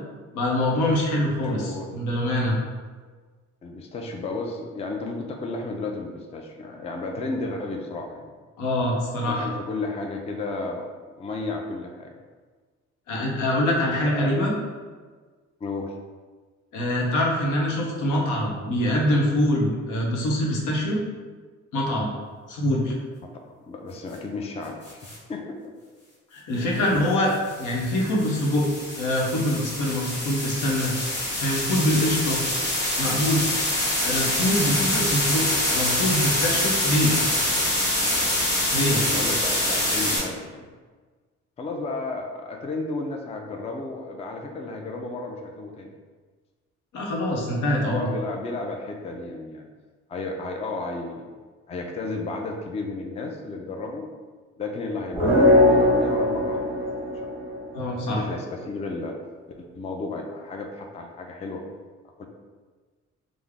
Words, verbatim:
بقى الموضوع مش حلو خالص بأمانة. البيستاشيو بقى، بص يعني انت ممكن تاكل لحمه دلوقتي بالبيستاشيو، يعني يعني بقى ترند غبي بصراحه يعني. اه داخل الصراحة. في كل حاجه كده، وميع كل حاجه. أ- اقول لك على حاجة غريبة. نقول. أه تعرف ان انا شفت مطعم بيقدم فول أه بصوص البيستاشيو. مطعم فول. مط- بس اكيد مش شعبي. الفكرة ان هو يعني في فول بالسجق، أه فول بالبسطرمة، فول بالسمنة، فاهم، فول بالقشطة، مقبول. انا فول بصوص البيستاشيو او فول بالبيستاشيو ليه؟ ليه؟ بقول لك بقى بقى ترند دلوقتي كده. خلاص بقى ترند والناس هتجربه بقى، على فكره اللي هيجربه مره مش هيطلبه تاني. لا خلاص انتهت يعني هو اهو. بيلعب بيلعب على الحته دي يعني يعني هي هي اه هي هيجتذب عدد كبير من الناس اللي تجربه. لكن اللي هيجربه يوميا ولا مره واحده بس مش اكتر. اه محدش صح. هيستسيغ ال- الموضوع، يبقى حاجه بتحط على حاجه حلوه.